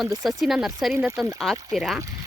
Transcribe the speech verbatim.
ಒಂದು ಸಸಿನ ನರ್ಸರಿಯಿಂದ ತಂದು ಹಾಕ್ತೀರಾ